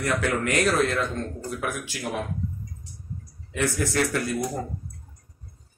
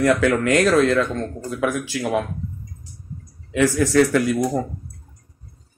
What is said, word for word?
tenía pelo negro y era como, como si parece un chingobam. Es, es este el dibujo.